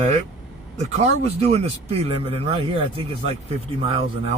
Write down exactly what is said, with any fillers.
Uh, the car was doing the speed limit, and right here I think it's like fifty miles an hour.